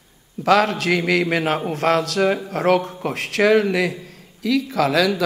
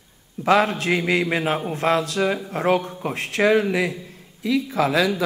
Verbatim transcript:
Bardziej miejmy na uwadze rok kościelny i kalendarz